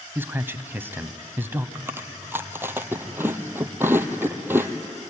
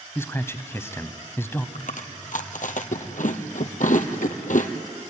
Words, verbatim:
Miss Cratchit kissed him. His dog